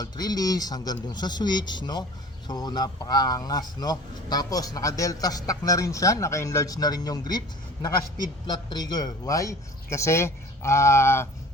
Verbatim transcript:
release hanggang dun sa switch, no? So napakaangas, no? Tapos naka delta stock na rin siya, naka enlarge na rin yung grip, naka speed flat trigger. Why? Kasi uh,